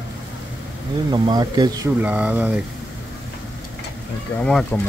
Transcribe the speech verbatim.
Miren nomás qué chulada de lo que vamos a comer.